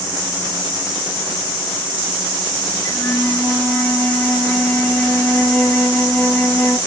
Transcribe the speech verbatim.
(no speech)